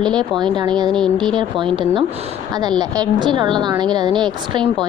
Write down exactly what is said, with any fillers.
ഉള്ളിലെ പോയിൻ്റ് ആണെങ്കിൽ അതിന് ഇൻറ്റീരിയർ പോയിൻ്റ് എന്നും, അതല്ല എഡ്ജിലുള്ളതാണെങ്കിൽ അതിന് എക്സ്ട്രീം പോയിൻ്റ്